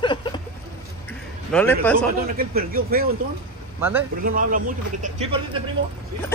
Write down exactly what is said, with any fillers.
¿No le pasó? ¿No es que él perdió feo entonces? ¿Mande? ¿Por qué no habla mucho? Porque te... ¿Sí perdiste, primo? ¿Sí?